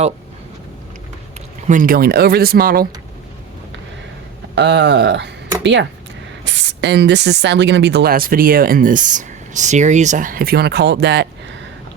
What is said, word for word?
when going over this model. Uh, but yeah, and this is sadly going to be the last video in this series, if you want to call it that.